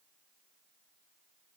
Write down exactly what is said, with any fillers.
(no speech)